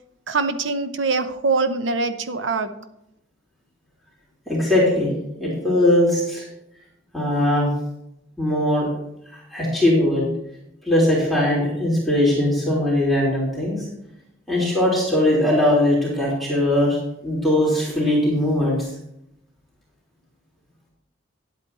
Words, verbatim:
committing to a whole narrative arc. Exactly. It feels uh, more achievable. Plus, I find inspiration in so many random things, and short stories allow you to capture those fleeting moments.